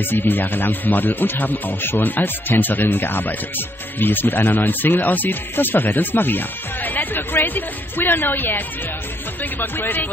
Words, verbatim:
Sieben Jahre lang Model und haben auch schon als Tänzerinnen gearbeitet. Wie es mit einer neuen Single aussieht, das verrät uns Maria. Let's go crazy. We don't know yet.